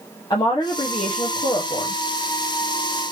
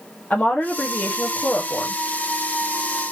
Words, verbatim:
A modern abbreviation of chloroform.